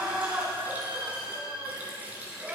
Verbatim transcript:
(no speech)